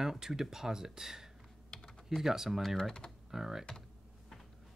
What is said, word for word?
Amount to deposit. He's got some money, right? All right.